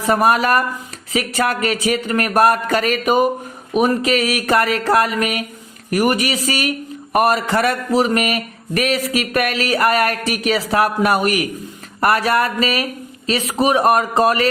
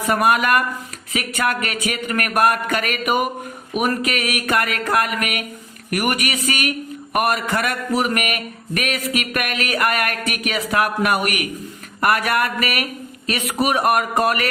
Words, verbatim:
संभाला। शिक्षा के क्षेत्र में बात करें तो उनके ही कार्यकाल में यूजीसी और खड़गपुर में देश की पहली आईआईटी की स्थापना हुई। आजाद ने स्कूल और कॉलेज